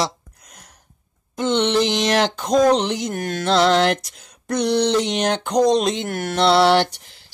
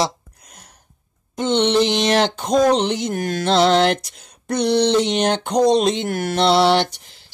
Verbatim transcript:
Black Holy Night, Black Holy Night.